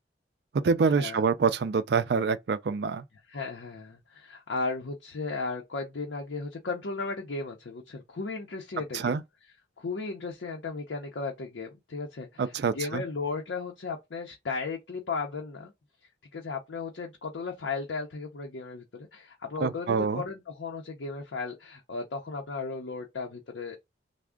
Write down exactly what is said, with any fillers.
হতে পারে হ্যাঁ। সবার পছন্দ তো আর একরকম না। হ্যাঁ, হ্যাঁ। আর হচ্ছে আর কয়েকদিন আগে হচ্ছে 'Control' নামে একটা গেম আছে, বুঝছেন? খুবই ইন্টারেস্টিং একটা আচ্ছা। গেম। খুবই ইন্টারেস্টিং একটা মেকানিক্যাল একটা গেম। ঠিক আছে? আচ্ছা, আচ্ছা। গেমের লোর টা হচ্ছে আপনি স ডাইরেক্টলি পারবেন না। ঠিক আছে? আপনি হচ্ছে কতগুলো ফাইল-টাইল থাকে পুরা গেমের ভিতরে। আপনি ওগুলো যদি ওহহো! করেন তখন হচ্ছে গেমের ফাইল অ তখন আপনার আরো লোর টা ভিতরে